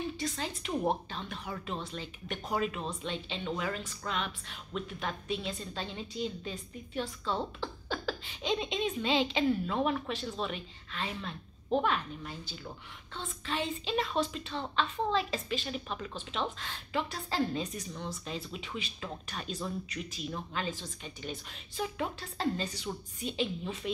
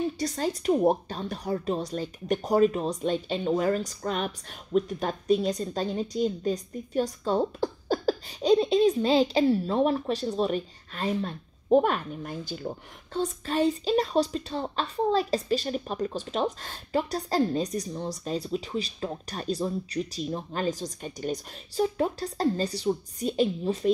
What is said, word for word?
decides to walk down the corridors, like the corridors, like and wearing scrubs with that thing as in Tanyanitin, the stethoscope in, in his neck, and no one questions Gori. Hi man, obani manjilo. Because guys, in a hospital, I feel like especially public hospitals, doctors and nurses knows guys with which doctor is on duty, you know. So doctors and nurses would see a new face